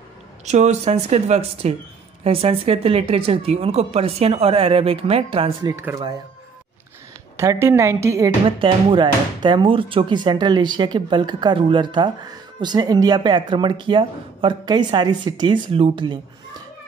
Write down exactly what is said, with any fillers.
जो संस्कृत वर्क्स थे, संस्कृत लिटरेचर थी, उनको पर्शियन और अरेबिक में ट्रांसलेट करवाया। थर्टीन नाइंटी एट में तैमूर आया। तैमूर जो कि सेंट्रल एशिया के बल्ख का रूलर था, उसने इंडिया पे आक्रमण किया और कई सारी सिटीज़ लूट ली।